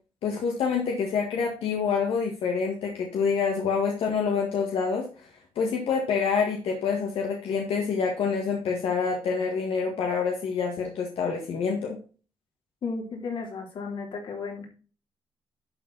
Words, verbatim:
Pues justamente que sea creativo, algo diferente, que tú digas, wow, esto no lo veo en todos lados, pues sí puede pegar y te puedes hacer de clientes y ya con eso empezar a tener dinero para ahora sí ya hacer tu establecimiento. Sí, sí tienes razón, neta, qué bueno.